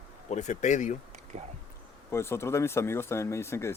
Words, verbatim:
por ese tedio. Claro. Pues otros de mis amigos también me dicen que